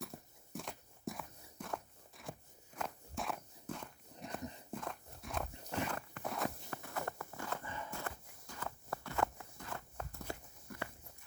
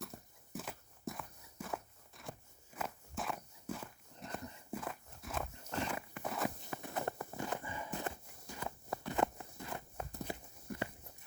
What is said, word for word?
(no speech)